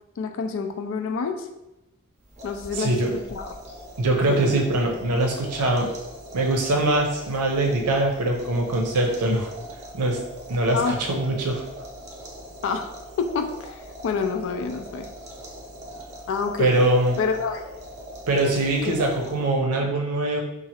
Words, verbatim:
una canción con Bruno Mars. No sé si la has Sí, yo, escuchado. yo creo que sí, pero no, no la he escuchado. Me gusta más, más Lady Gaga, pero como concepto no, no, es- no la Ah, escucho mucho. ah. Bueno, no sabía, no sabía. Ah, ok. Pero, Pero no, pero sí vi que sacó como un álbum nuevo